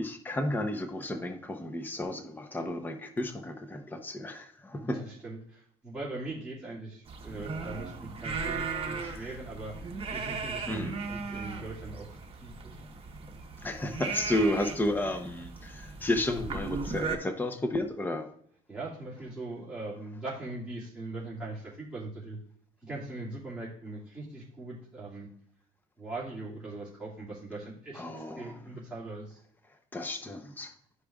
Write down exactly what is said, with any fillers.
Ich kann gar nicht so große Mengen kochen, wie ich es zu Hause gemacht habe, aber mein Kühlschrank hat gar keinen Platz hier. Das stimmt. Wobei bei mir geht es eigentlich, äh, da muss ich mich kein beschweren, aber ich bin in Deutschland auch. Hast du, hast du ähm, hier schon neue Rezepte ausprobiert, oder? Ja, zum Beispiel so ähm, Sachen, die es in Deutschland gar nicht verfügbar sind. Zum Beispiel, die kannst du in den Supermärkten richtig gut ähm, Wagyu oder sowas kaufen, was in Deutschland echt oh, extrem unbezahlbar ist. Das stimmt.